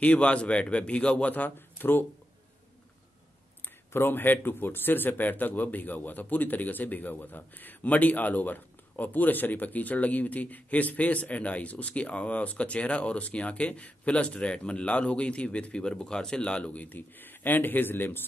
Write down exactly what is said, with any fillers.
He was wait, वह भीगा हुआ था। Throw from head to foot, सिर से पैर तक वह भीगा हुआ था, पूरी तरीके से भीगा हुआ था। मडी ऑल ओवर, और पूरे शरीर पर कीचड़ लगी हुई थी। हिज फेस एंड आईज, उसकी उसका चेहरा और उसकी आंखें फ्लश्ड रेड, मन लाल हो गई थी। विथ फीवर, बुखार से लाल हो गई थी। And his limbs,